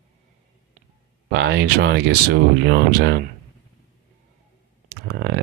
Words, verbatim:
But I ain't trying to get sued, you know what I'm saying?